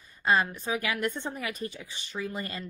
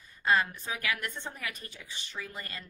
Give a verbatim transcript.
Um, so again, this is something I teach extremely in